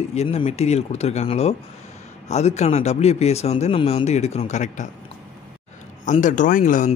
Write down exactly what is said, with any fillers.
என்ன மெட்டீரியல் கொடுத்துருக்காங்களோ அதுக்கான டபிள்யூபிஎஸை வந்து நம்ம வந்து எடுக்கிறோம் கரெக்டாக. அந்த ட்ராயிங்கில் வந்து